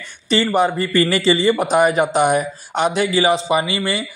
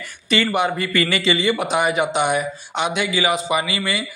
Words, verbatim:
तीन बार भी पीने के लिए बताया जाता है। आधे गिलास पानी में